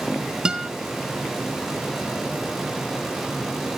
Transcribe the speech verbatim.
(no speech)